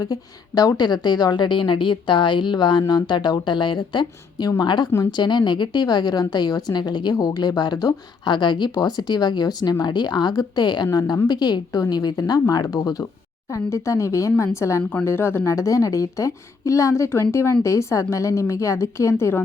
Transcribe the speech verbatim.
Doubt ಇರುತ್ತೆ, ಇದು already ನಡೆಯುತ್ತಾ ಇಲ್ವಾ ಅನ್ನೋಂಥ ಡೌಟೆಲ್ಲ ಇರುತ್ತೆ. ನೀವು ಮಾಡೋಕ್ಕೆ ಮುಂಚೆನೇ ನೆಗೆಟಿವ್ ಆಗಿರುವಂಥ ಯೋಚನೆಗಳಿಗೆ ಹೋಗಲೇಬಾರ್ದು. ಹಾಗಾಗಿ ಪಾಸಿಟಿವ್ ಆಗಿ ಯೋಚನೆ ಮಾಡಿ ಆಗುತ್ತೆ ಅನ್ನೋ ನಂಬಿಕೆ ಇಟ್ಟು ನೀವು ಇದನ್ನು ಮಾಡಬಹುದು. ಖಂಡಿತ ನೀವೇನು ಮನಸ್ಸಲ್ಲಿ ಅಂದ್ಕೊಂಡಿರೋ ಅದು ನಡೆದೇ ನಡೆಯುತ್ತೆ. ಇಲ್ಲಾಂದರೆ ಟ್ವೆಂಟಿ ಒನ್ ಡೇಸ್ ಆದಮೇಲೆ ನಿಮಗೆ ಅದಕ್ಕೆ ಅಂತ ಇರೋ